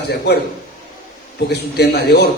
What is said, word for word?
de acuerdo, porque es un tema de orden.